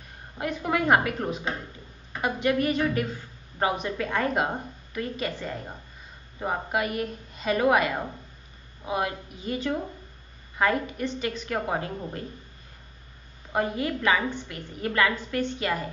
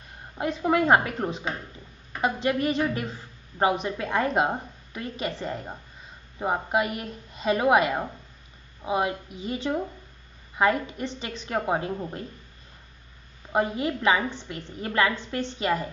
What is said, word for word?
और इसको मैं यहाँ पे क्लोज कर देती हूँ। अब जब ये जो डिव ब्राउज़र पे आएगा तो ये कैसे आएगा, तो आपका ये हेलो आया और ये जो हाइट इस टेक्स्ट के अकॉर्डिंग हो गई और ये ब्लैंक स्पेस है। ये ब्लैंक स्पेस क्या है,